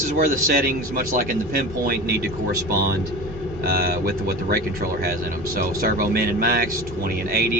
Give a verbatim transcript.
This is where the settings, much like in the pinpoint, need to correspond uh, with what the rate controller has in them. So servo min and max, twenty and eighty.